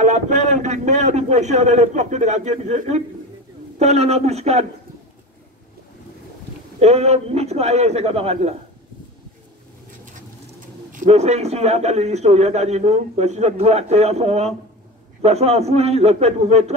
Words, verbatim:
à l'appel du maire du prochain de l'époque de la guerre du huit, tant en embuscade. Et ils ont mitraillé ces camarades-là. Mais c'est ici, regardez l'historien, regardez nous, que si notre droite est en fond, de toute façon, en fouille, le fait trouver